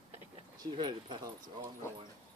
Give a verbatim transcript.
She's ready to pounce. Oh, I'm going.